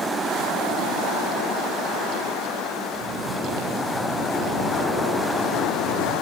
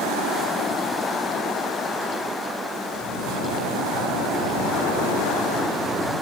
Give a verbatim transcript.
(no speech)